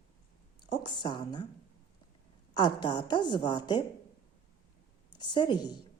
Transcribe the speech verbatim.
Оксана, а тата звати Сергій.